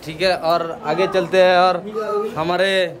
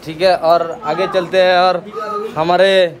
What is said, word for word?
ठीक है, और आगे चलते हैं और हमारे